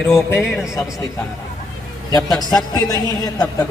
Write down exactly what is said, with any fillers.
निरूपेण संस्थिता, जब तक शक्ति नहीं है तब तक